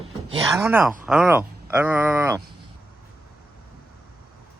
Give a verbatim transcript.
Yeah, I don't know. I don't know. I don't know. I don't know.